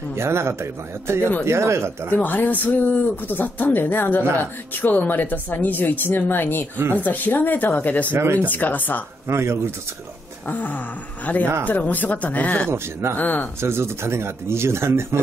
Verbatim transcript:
うん、やらなかったけどな、やったら や, やればよかったな。でもあれはそういうことだったんだよね。あのだからキコが生まれたさにじゅういちねんまえに、うん、あなたはひらめいたわけです。うんちからさ、うん、ヨーグルト作ろうって。ああ、あれやったら面白かったね。面白いかもしれんな、うん、それずっと種があって二十何年も